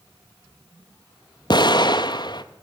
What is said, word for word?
(no speech)